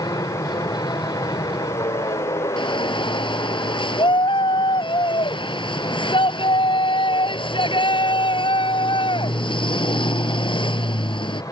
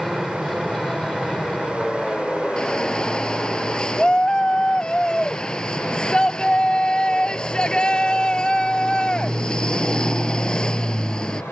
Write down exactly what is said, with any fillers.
(no speech)